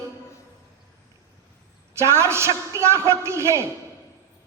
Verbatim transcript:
चार शक्तियां होती हैं,